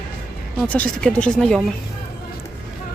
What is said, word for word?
Ну, це щось таке дуже знайоме.